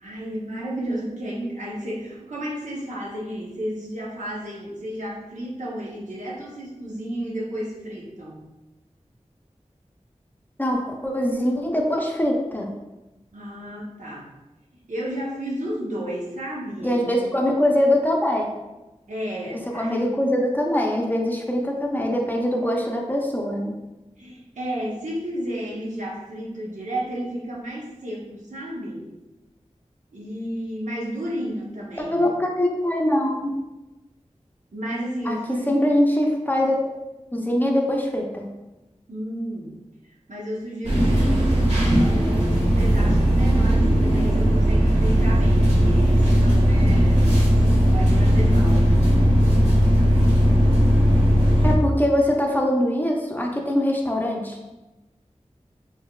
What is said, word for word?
Ai, é maravilhoso, porque aí aí você como é que vocês fazem aí? Vocês já fazem vocês já fritam ele direto ou vocês cozinham e depois fritam? Não, cozinha e depois frita. Ah, tá. Eu já fiz os dois, E às sabe? vezes come cozido também. É, Você come ele cozido também, às vezes frita também, depende do gosto da pessoa, né? é, se fizer ele já frito direto, ele fica mais seco, sabe? E mais durinho Eu também. nunca tentei, não. Mas assim, eu Aqui sempre a gente faz cozinha e depois frita. hum, mas eu sugiro que você cozinhe os pedaços menores também, você consegue fritar bem, porque senão é, vai fazer mal. É porque você tá falando isso, aqui tem um restaurante